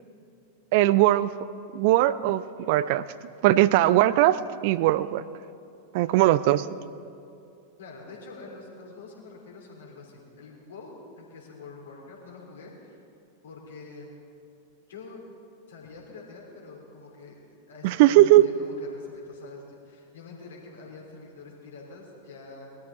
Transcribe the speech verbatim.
el World, World of Warcraft. Porque está Warcraft y World of Warcraft. Hay como los dos. Claro, de hecho, los, los dos que me refiero son algo así. El WoW, el que es el World of Warcraft, no lo jugué porque yo sabía piratear, pero como que a ese como que necesito saber. Yo me enteré que había servidores piratas ya